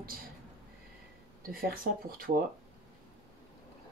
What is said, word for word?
de faire ça pour toi.